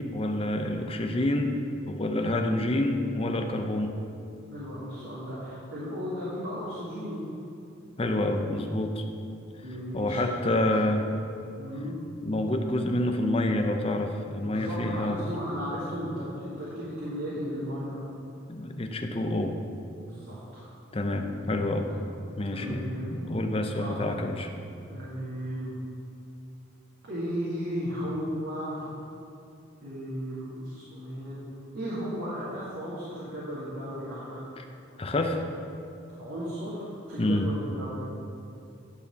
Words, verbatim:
ولا الأكسجين ولا الهيدروجين ولا الكربون؟ حلو أوي السؤال ده. الأو يبقى أكسجين. حلو أوي، مظبوط. هو ماشي. حتى موجود جزء منه في المية، لو تعرف المية اه أنا فيها عارف أنا عارف له تركيب التركيب الكيميائي للمية. اتش تو او. بالظبط. تمام، حلو أوي. ماشي. تمام. قول بقى السؤال بتاعك يا باشا. آم، إيه هو السؤال، إيه هو أخف عنصر في الجدول الدوري يا أحمد؟ أخف؟ عنصر في الجدول مم. الدوري.